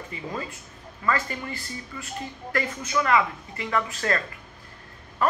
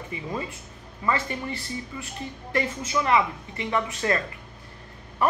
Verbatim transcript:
tem muitos, mas tem municípios que tem funcionado e tem dado certo.